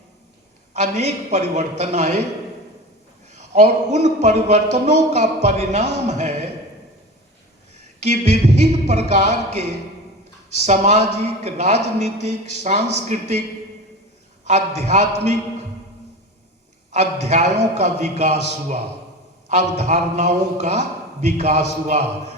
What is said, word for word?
अनेक परिवर्तन आए और उन परिवर्तनों का परिणाम है कि विभिन्न प्रकार के सामाजिक, राजनीतिक, सांस्कृतिक, आध्यात्मिक अध्यायों का विकास हुआ, अवधारणाओं का विकास हुआ,